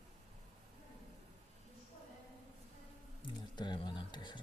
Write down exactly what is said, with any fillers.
Не треба нам тих